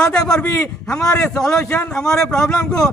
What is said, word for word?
पारबी हमारे सॉल्यूशन हमारे प्रॉब्लम को